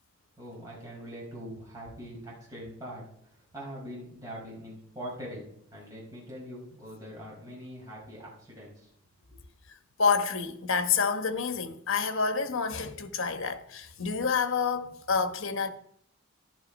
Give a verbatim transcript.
Oh, I can relate to happy accident part. I have been dabbling in pottery, and let me tell you, oh, there are many happy accidents. Pottery, that sounds amazing. I have always wanted to try that. Do you have a, a cleaner